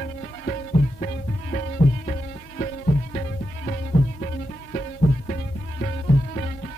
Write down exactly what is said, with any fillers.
(no speech)